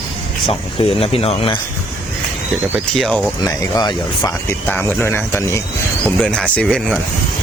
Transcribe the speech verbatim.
สองคืนนะพี่น้องนะเดี๋ยวจะไปเที่ยวไหนก็อย่าฝากติดตามกันด้วยนะตอนนี้ผมเดินหาเซเว่นก่อน